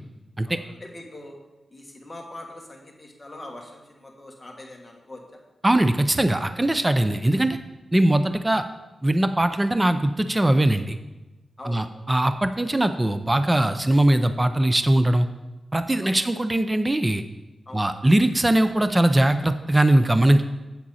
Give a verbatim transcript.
అంటే అవును. అంటే మీకు ఈ సినిమా పాటల సంగీత ఇష్టాలు ఆ 'వర్షం' సినిమాతో స్టార్ట్ అయ్యాయని అనుకోవచ్చా? అవునండి. ఖచ్చితంగా. అక్కడి నుండే స్టార్ట్ అయింది. ఎందుకంటే నేను మొదటగా విన్న పాటలంటే నాకు గుర్తొచ్చేవి అవేనండి. ఆ! అవును. ఆహ్, అప్పటినుంచి నాకు బాగా సినిమా మీద పాటలు ఇష్టం ఉండడం. ప్రతీది నెక్స్ట్ అవును. ఇంకోటేంటండి అవును. ఆహ్, లిరిక్స్ అనేవి కూడా చాలా జాగ్రత్తగా నేను గమనించ్